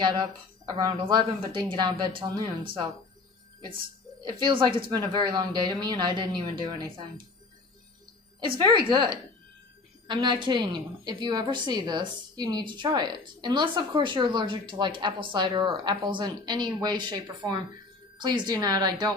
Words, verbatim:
got up around eleven, but didn't get out of bed till noon, so it's it feels like it's been a very long day to me, and I didn't even do anything. It's very good. I'm not kidding you. If you ever see this, you need to try it. Unless, of course, you're allergic to, like, apple cider or apples in any way, shape, or form. Please do not. I don't